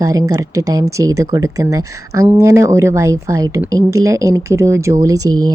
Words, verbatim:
കാര്യം correct time ചെയ്ത് കൊടുക്കുന്നത്, അങ്ങനെ ഒരു വൈഫായിട്ടും എങ്കിൽ എനിക്കൊരു ജോലി ചെയ്യാൻ